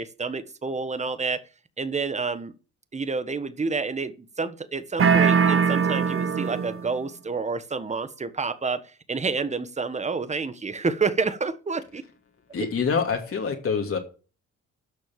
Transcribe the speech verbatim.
your stomach's full and all that. And then, um, you know, they would do that, and it some at some point, and sometimes you would see like a ghost or or some monster pop up and hand them some, like, "Oh, thank you." You know, like Y you know, I feel like those, uh